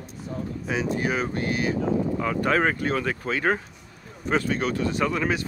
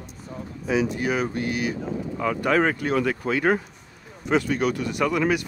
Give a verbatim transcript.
And here we are directly on the equator. First we go to the southern hemisphere.